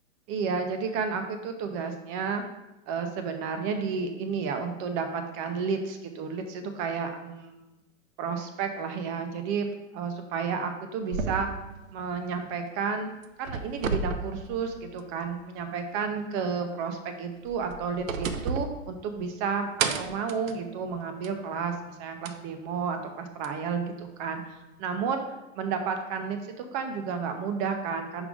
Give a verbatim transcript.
Iya, jadi kan aku itu tugasnya, eee, sebenarnya di ini ya, untuk dapatkan leads gitu. Leads itu kayak, mmm, prospek lah ya. Jadi, eee, supaya aku tuh bisa menyampaikan kan ini di bidang kursus gitu kan, menyampaikan ke prospek itu atau leads itu untuk bisa atau mau gitu mengambil kelas, misalnya kelas demo atau kelas trial gitu kan. Namun mendapatkan leads itu kan juga nggak mudah kan, kan